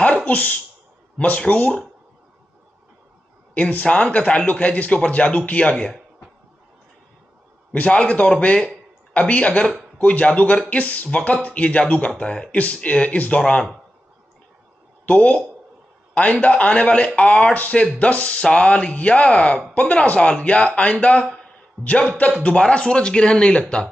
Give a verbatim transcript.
हर उस मसहूर इंसान का ताल्लुक है जिसके ऊपर जादू किया गया। मिसाल के तौर पे अभी अगर कोई जादूगर इस वक्त ये जादू करता है, इस इस दौरान, तो आइंदा आने वाले आठ से दस साल या पंद्रह साल या आइंदा जब तक दोबारा सूरज ग्रहण नहीं लगता,